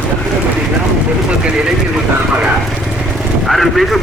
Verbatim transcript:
பொதுமக்கள் இளைஞர்கள் சார்பாக அருள்மிகு